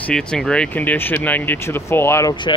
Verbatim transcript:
See, it's in great condition. I can get you the full auto check.